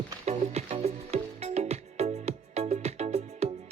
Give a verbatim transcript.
(no speech)